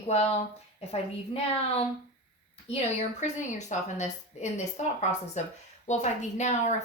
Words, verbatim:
well, if I leave now, you know, you're imprisoning yourself in this, in this thought process of, well, if I leave now, or if